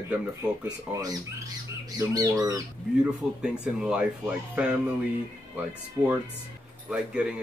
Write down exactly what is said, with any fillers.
them to focus on the more beautiful things in life, like family, like sports, like getting